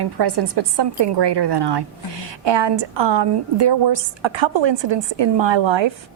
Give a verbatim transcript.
presence, but something greater than I. Mm-hmm. And um, there were a couple incidents in my life